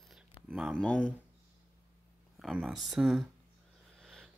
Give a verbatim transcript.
mamão, a maçã,